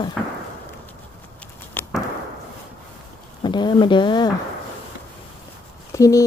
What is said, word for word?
มาเด้อมาเด้อที่นี่